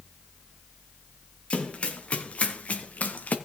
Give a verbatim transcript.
(no speech)